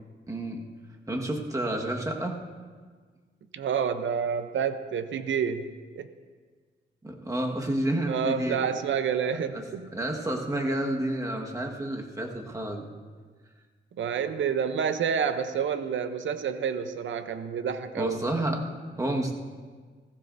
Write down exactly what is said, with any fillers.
مم. لو انت شفت اشغال شقه. اه، ده بتاعت في جي. اه في جي في اه، بتاع جي. اسماء جلال. بس لسه اسماء جلال دي أنا مش عارف ايه الافيهات الخرا دي. مع ان دمها ساقع، بس هو المسلسل حلو الصراحة، كان بيضحك هو أوي. الصراحه هو